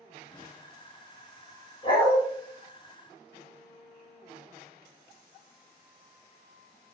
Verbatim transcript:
(no speech)